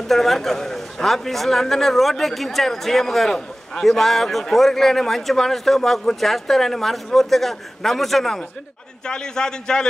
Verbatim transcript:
ఆఫీసులందరినీ road ఎక్కించారు CM గారు. ఇది మా యొక్క కోరికలని మంచి మనసుతో మాకు చేస్తారని మనస్ఫూర్తిగా నమ్ముతున్నాము. సాధించాలి సాధించాలి